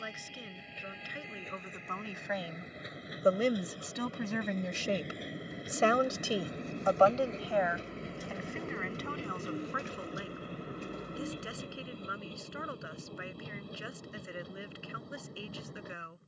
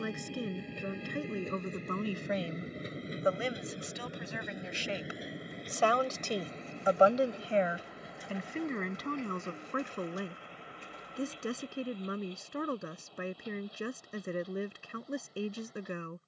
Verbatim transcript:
like skin drawn tightly over the bony frame, the limbs still preserving their shape. Sound teeth, abundant hair, and finger and toenails of frightful length. This desiccated mummy startled us by appearing just as it had lived countless ages ago.